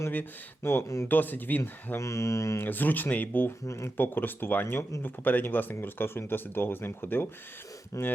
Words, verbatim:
Ну, досить він ем, зручний був по користуванню. Попередній власник мені розказав, що він досить довго з ним ходив.